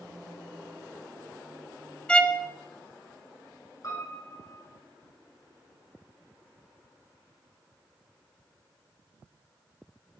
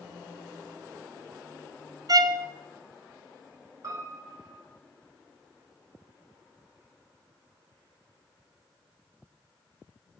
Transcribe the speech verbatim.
(no speech)